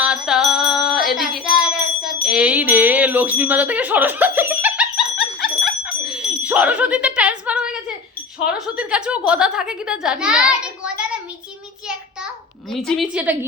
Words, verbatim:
মাতা এদিকে এই রে লক্ষ্মী মাতা থেকে সরস্বতী সরস্বতীতে ট্রান্সফার হয়ে গেছে। সরস্বতীর কাছেও গদা থাকে কিনা জানি না। না এটা গদা না, মিচি মিচি একটা মিচি মিচি এটা